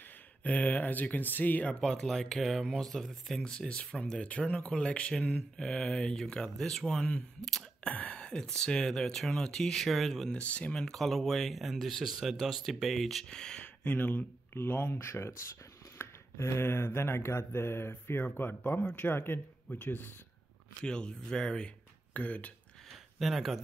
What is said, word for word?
Uh, as you can see, I bought like uh, most of the things is from the Eternal collection. Uh, you got this one. It's uh, the Eternal t-shirt with the cement colorway, and this is a dusty beige in a long shirts. Uh, then I got the Fear of God bomber jacket, which is feels very good. Then I got